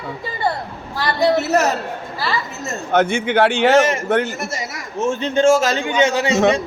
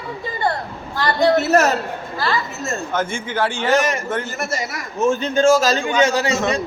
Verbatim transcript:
अजीत की गाड़ी है, वो उस दिन तेरे को गाली भी दिया था ना इसमें।